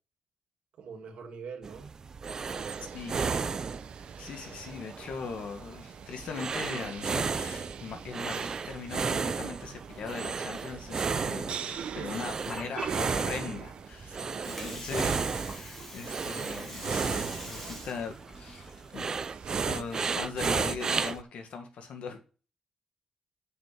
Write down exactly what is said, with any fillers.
como un mejor nivel, ¿no? Sí, sí, sí, sí, de hecho, tristemente al Ma- el Madrid terminó completamente cepillado de la Champions eh, de una manera horrenda. En serio, este, ahorita los fans de la liga digamos que estamos pasando